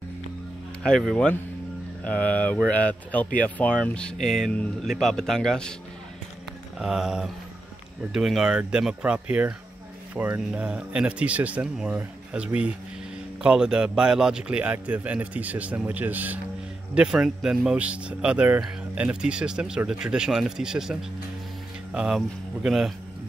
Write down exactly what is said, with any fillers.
Hi everyone, uh, we're at L P F Farms in Lipa, Batangas. Uh, we're doing our demo crop here for an uh, N F T system, or as we call it, a biologically active N F T system, which is different than most other N F T systems or the traditional N F T systems. Um, we're gonna